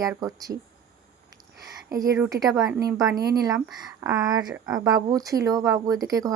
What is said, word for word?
Share করছি। এই যে রুটিটা বানিয়ে বানিয়ে নিলাম, আর বাবু ছিল, বাবু এদিকে ঘর